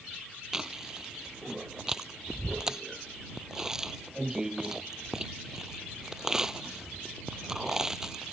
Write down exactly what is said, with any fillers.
Indeed.